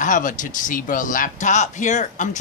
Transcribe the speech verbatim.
I have a Toshiba laptop here. I'm